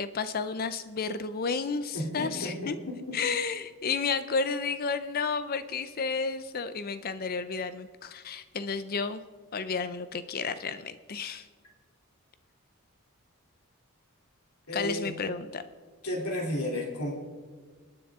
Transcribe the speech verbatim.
he pasado unas vergüenzas. Y me acuerdo y digo, no, ¿por qué hice eso? Y me encantaría olvidarme. Entonces yo, olvidarme lo que quiera realmente. ¿Cuál es mi Eh, pregunta? ¿Qué prefieres? Com-